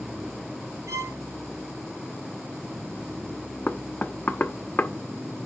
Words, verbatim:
(no speech)